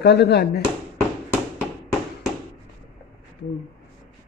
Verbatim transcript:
Kalangan eh. Hmm.